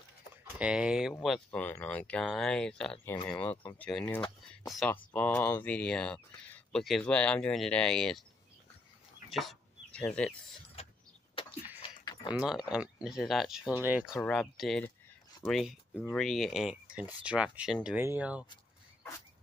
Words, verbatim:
Hey, what's going on, guys? I came here. Welcome to a new softball video. Because what I'm doing today is just because it's I'm not. Um, this is actually a corrupted re reconstruction video.